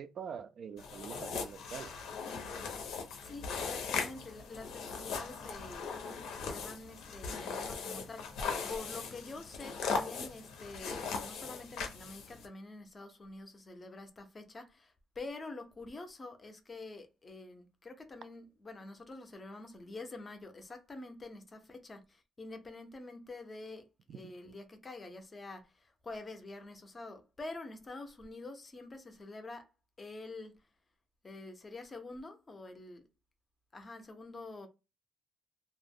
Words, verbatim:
sepa, eh, lo ponemos ahí en local. Sí, exactamente. Las actividades se, se van este, como tal. Por lo que yo sé, también, este, no solamente en Latinoamérica, también en Estados Unidos se celebra esta fecha. Pero lo curioso es que eh, creo que también, bueno, nosotros lo celebramos el diez de mayo, exactamente en esta fecha, independientemente de eh, el día que caiga, ya sea jueves, viernes o sábado. Pero en Estados Unidos siempre se celebra el, eh, ¿sería segundo? O el, ajá, el segundo